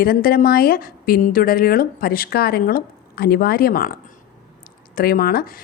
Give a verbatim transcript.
നിരന്തരമായ പിന്തുടരലുകളും പരിഷ്കാരങ്ങളും അനിവാര്യമാണ്. ഇത്രയുമാണ്